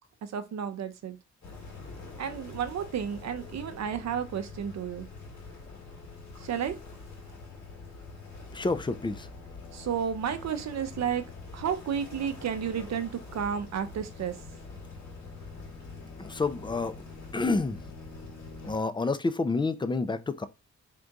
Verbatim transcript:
As of now, that's it. And one more thing, and even I have a question to you. Shall I? Sure, sure, please. So, my question is like, how quickly can you return to calm after stress? So, uh, uh, honestly, for me, coming back to ca-